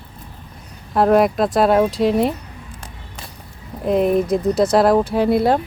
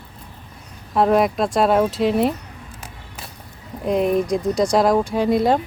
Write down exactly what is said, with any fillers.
আরও একটা চারা উঠিয়ে নিই। এই যে দুইটা চারা উঠিয়ে নিলাম।